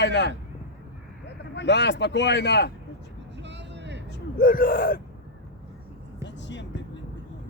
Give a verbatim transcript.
Спокойно. Да, спокойно. Зачем ты, блин?